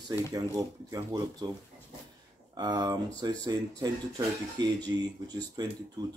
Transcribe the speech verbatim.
so you can go, you can hold up to. Um, so it's saying ten to thirty kilograms, which is twenty-two